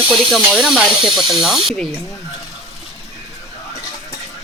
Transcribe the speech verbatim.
கொதிக்கும் போது நம்ம அரிசியை போட்டுடலாம்.